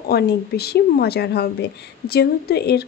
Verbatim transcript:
অনেক বেশি মজার হবে। যেহেতু এর